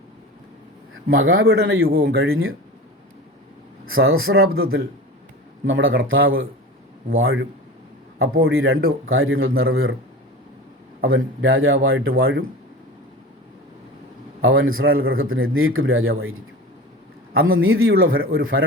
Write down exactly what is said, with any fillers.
മഹാപീഡന യുഗവും കഴിഞ്ഞ് സഹസ്രാബ്ദത്തിൽ നമ്മുടെ കർത്താവ് വാഴും. അപ്പോൾ ഈ രണ്ട് കാര്യങ്ങൾ നിറവേറും. അവൻ രാജാവായിട്ട് വാഴും, അവൻ ഇസ്രായേൽ ഗൃഹത്തിന് എന്നേക്കും രാജാവായിരിക്കും. അന്ന് നീതിയുള്ള ഒരു ഭരണം